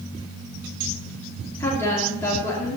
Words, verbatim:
Have done the button.